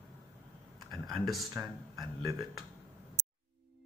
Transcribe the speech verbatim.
and understand and live it.